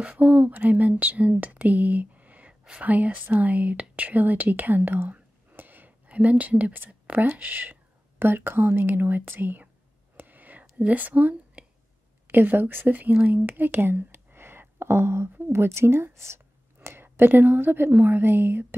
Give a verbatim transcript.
before when I mentioned the Fireside Trilogy candle, I mentioned it was fresh but calming and woodsy. This one evokes the feeling again of woodsiness, but in a little bit more of a